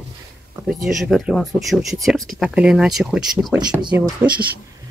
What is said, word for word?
Кто здесь живет, в любом случае учит сербский, так или иначе, хочешь не хочешь, везде его слышишь.